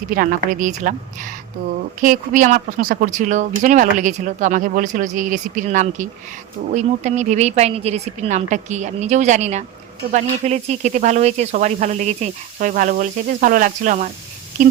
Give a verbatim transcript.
Recipe রান্না করে দিয়েছিলাম। তো খেয়ে খুবই আমার প্রশংসা করছিল, ভীষণই ভালো লেগেছিল। তো আমাকে বলেছিল যে এই রেসিপির নাম কি। তো ওই মুহূর্তে আমি ভেবেই পাইনি যে রেসিপির নামটা কি, আমি নিজেও জানি না। তো বানিয়ে ফেলেছি, খেতে ভালো হয়েছে, সবারই ভালো লেগেছে, সবাই ভালো বলেছে, বেশ ভালো লাগছিল আমার।